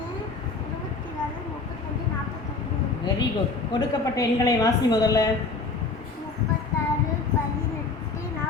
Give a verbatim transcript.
Very good. கொடுக்கப்பட்ட எண்களை வாசி முதல்ல. முப்பத்தாறு, பதினெட்டு,